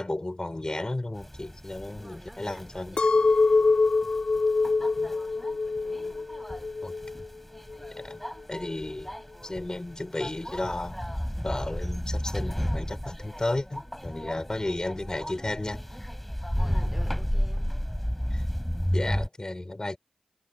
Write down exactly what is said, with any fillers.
bụng còn giãn đó, đúng không chị? Cho nó mình sẽ làm cho vậy thì xem em chuẩn bị cho vợ em sắp sinh khoảng chắc là tháng tới, rồi thì à, có gì em liên hệ chị thêm nha. À, được, ok em. Dạ ok, bye bye.